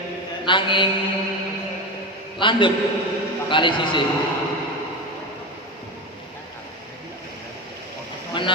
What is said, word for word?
nanging landhep kali sisih.